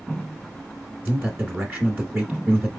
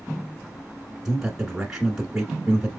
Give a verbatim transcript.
Isn't that the direction of the great spring that